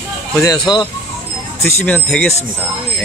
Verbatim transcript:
보내서 드시면 되겠습니다.